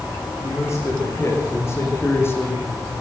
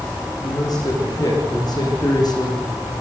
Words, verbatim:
He goes to the pit and so furiously